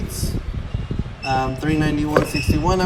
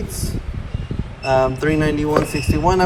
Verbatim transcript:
Um, three ninety-one sixty-one.